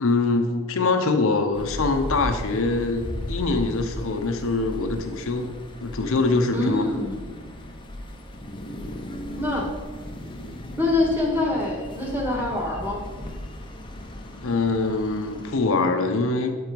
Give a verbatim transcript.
嗯，乒乓球我上大学一年级的时候，那是我的主修，主修的就是乒乓。嗯，那那那现在那现在还玩儿吗？嗯，不玩儿了，因为